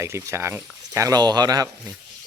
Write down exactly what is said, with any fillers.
คลิปช้างช้างรอเขานะครับนี่